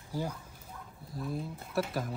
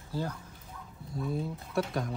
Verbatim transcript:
nha. Đấy, tất cả